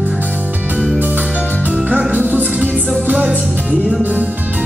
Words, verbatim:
Как выпускница в платье белом,